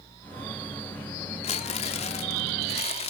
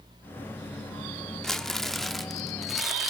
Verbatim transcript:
(no speech)